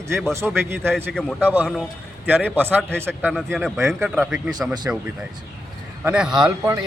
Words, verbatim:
જે બસો ભેગી થાય છે કે મોટા વાહનો ત્યારે પસાર થઈ શકતા નથી અને ભયંકર ટ્રાફિકની સમસ્યા ઊભી થાય છે. અને હાલ પણ